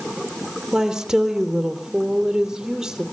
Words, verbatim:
Lie still, you little fool, it is useless.